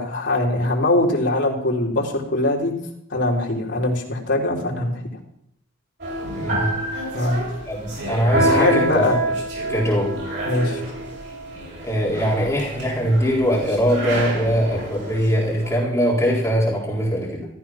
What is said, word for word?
يعني هموت العالم كل البشر كلها دي، انا همحيها، انا مش محتاجها فانا همحيها. تمام. انا عايز حاجة بقى كجو. ماشي. آه، يعني ايه ان احنا نديله الإرادة والحرية الكاملة، وكيف سنقوم بفعل كده؟